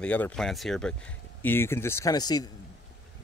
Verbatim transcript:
the other plants here, but you can just kind of see